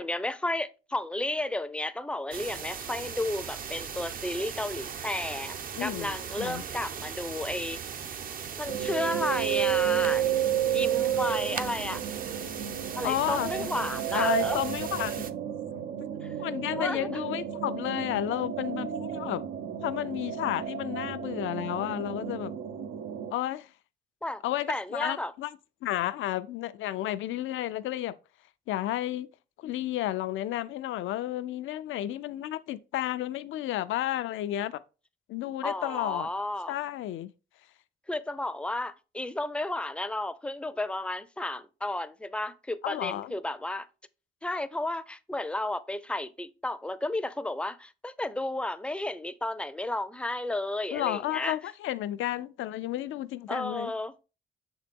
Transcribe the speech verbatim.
เดี๋ยวไม่ค่อย ของลี่อะเดี๋ยวเนี้ยต้องบอกว่าลี่อะไม่ค่อยดูแบบเป็นตัวซีรีส์เกาหลี แต่อืกำลังเริ่มกลับมาดูไอ้ มันชื่ออะไรอะ ยิ้มไว้อะไรอะ อะไรอ๋อ ส้มไม่หวานอะอะไรส้มไม่หวาน เหมือนกันแต่ยังดูไม่จบเลยอะ เราเป็นประเภทที่แบบ ถ้ามันมีฉากที่มันน่าเบื่อแล้วอะ เราก็จะแบบ โอ๊ย แต่ เอาไว้ แต่เนี่ยแบบ หา หา น หนังใหม่ไปเรื่อย ๆ แล้วก็เลยแบบอยากให้คุณลี่อะลองแนะนำให้หน่อยว่า เออ มีเรื่องไหนที่มันน่าติดตามแล้วไม่เบื่อบ้าง อะไรอย่างเงี้ย แบบดูไอด้๋อ ตลอด ใช่ คือจะบอกว่าอีส้มไม่หวานอะเราอะเพิ่งดูไปประมาณ สาม ตอนใช่เปล่า คืออ้ปาว ระเหรอ? เด็นคือแบบว่า ใช่ เพราะว่าเหมือนเราอะไปไถ TikTok แล้วก็มีแต่คนบอกว่า ตั้งแต่ดูอะไม่เห็นมีตอนไหนไม่ร้องไห้เลย อเหะรอ? ไรอย่เาอง เงี้ย อเราก็เห็นเหมือนกัน แต่เรายังไม่ได้ดูจริงเออ จังเลย